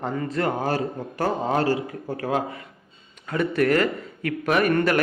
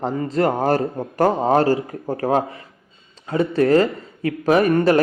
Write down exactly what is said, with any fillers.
அஞ்சு ஆறு மொத்தம் ஆறு இருக்குது. ஓகேவா? அடுத்து இப்போ இந்த